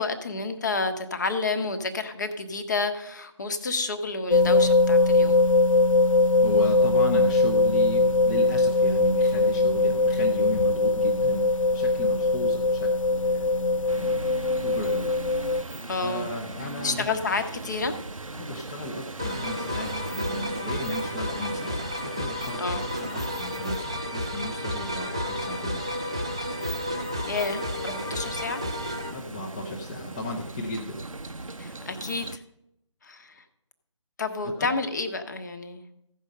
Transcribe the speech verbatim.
وقت إن أنت تتعلم وتذاكر حاجات جديدة وسط الشغل والدوشة بتاعة اليوم؟ هو طبعًا أنا شغلي للأسف يعني بيخلّي شغلي أو بيخلّي يومي مضغوط جدًا بشكل ملحوظ أو بشكل يعني over أوي. آه، فأنا بتشتغل ساعات كتيرة؟ آه باشتغل أكتر من ثماني ساعات في اليوم، الطبيعي إن أنا أشتغل ثماني ساعات، لكن باشتغل آه، أكتر ساعات يعني ممكن يوصل لأربعتاشر ساعة في اليوم. ياه! أربعتاشر ساعة؟ أربعتاشر ساعة، طبعًا ده كتير جدًا. أكيد. طب فطب وبتعمل إيه بقى يعني؟